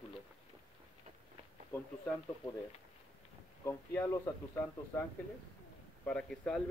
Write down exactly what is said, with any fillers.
con tu santo poder. Confíalos a tus santos ángeles para que salven